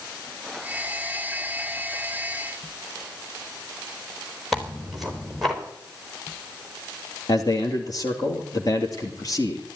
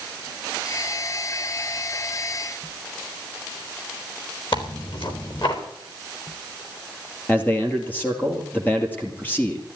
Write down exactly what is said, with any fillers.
As they entered the circle, the bandits could perceive